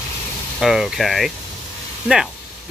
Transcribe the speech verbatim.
Okay. Now,